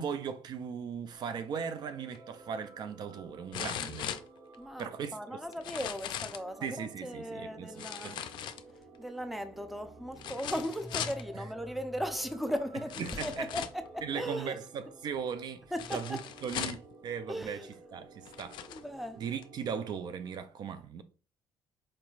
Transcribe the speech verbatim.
voglio più fare guerra e mi metto a fare il cantautore, un grande. Ma per questo non la sapevo questa cosa. Sì, sì, sì, sì, sì, della... dell'aneddoto, molto, molto carino, me lo rivenderò sicuramente. Nelle conversazioni, la butto lì, e eh, vabbè, ci sta, ci sta. Beh. Diritti d'autore, mi raccomando.